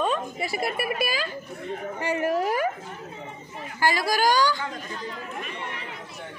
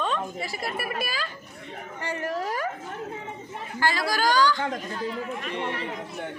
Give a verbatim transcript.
कैसे करते बेटा? हेलो हेलो करो।